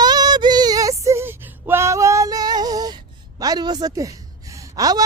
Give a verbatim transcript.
Kábíyèsí wà wọlé. Pariwo sókè.